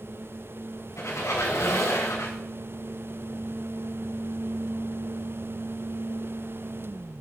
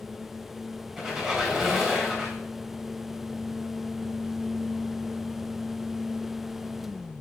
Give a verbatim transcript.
(no speech)